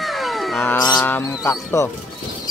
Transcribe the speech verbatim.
Um, kakto.